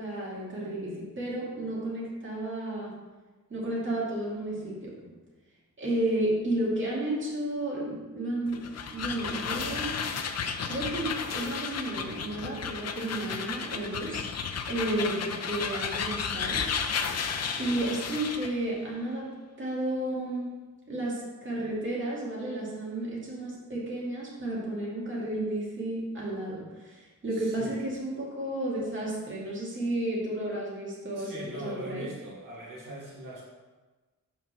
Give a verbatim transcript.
de carril bici, pero no conectaba, no conectaba todo el municipio. Eh, y lo que han hecho, lo han, bueno, creo que es una cosa muy nueva, que ya tiene un año o dos, eh, que ha estado. Y es que han adaptado las carreteras, ¿vale? Las han hecho más pequeñas para poner un carril bici al lado. Lo que pasa es que Sí. es un poco desastre, no sé si tú lo habrás visto, si Sí, has no, pasado lo por he ahí. visto. A ver, esa es la